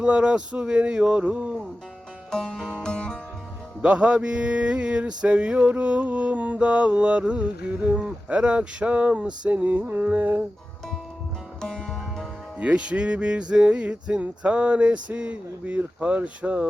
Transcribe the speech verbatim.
Dağlara su veriyorum, daha bir seviyorum dağları gülüm, her akşam seninle. Yeşil bir zeytin tanesi bir parça